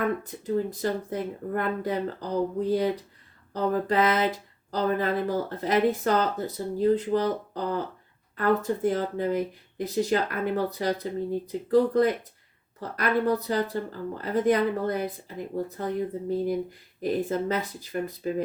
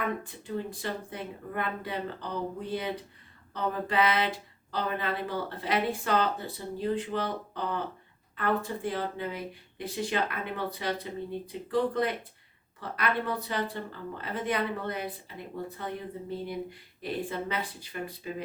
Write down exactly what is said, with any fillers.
ant doing something random or weird, or a bird or an animal of any sort that's unusual or out of the ordinary, this is your animal totem. You need to Google it, put animal totem on whatever the animal is, and it will tell you the meaning. It is a message from spirit.